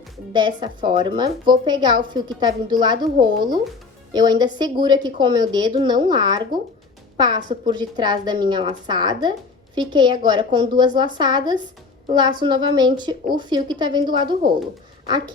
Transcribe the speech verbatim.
dessa forma. Vou pegar o fio que tá vindo lá do rolo, eu ainda seguro aqui com o meu dedo, não largo, passo por detrás da minha laçada, fiquei agora com duas laçadas, laço novamente o fio que tá vindo lá do rolo. Aqui